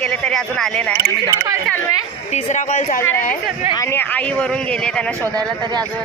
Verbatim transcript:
गेले तरी अजून आले नाही. तिसरा कॉल चालू आहे आणि आई वरून गेले त्यांना शोधायला तरी अजून